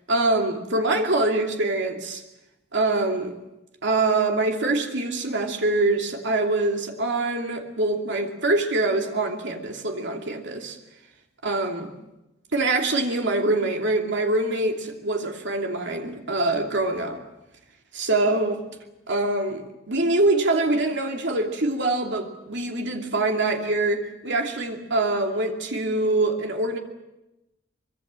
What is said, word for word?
Um, for my college experience, um, uh, my first few semesters, I was on, well, my first year I was on campus, living on campus. Um, and I actually knew my roommate, right? My roommate was a friend of mine, uh, growing up. So, um, we knew each other, we didn't know each other too well, but we, we did fine that year. We actually, uh, went to an organization